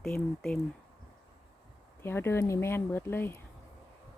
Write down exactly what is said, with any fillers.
เต็มเต็มแถวเดินนี่แม่นเบิดเลย